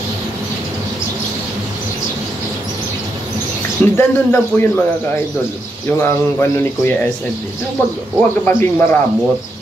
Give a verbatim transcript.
Nandun lang po yun mga ka-idol. Yung ang ano ni Kuya S N D. Wag, wag maging maramot.